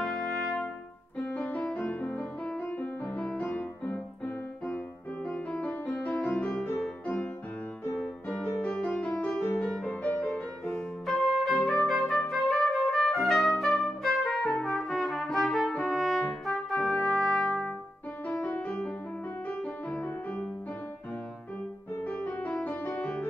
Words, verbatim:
(no speech)